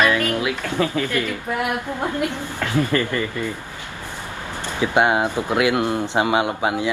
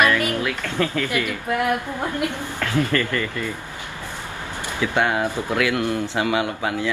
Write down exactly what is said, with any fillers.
yang ngulik. Jadi babu maning. Kita tukerin sama lepannya.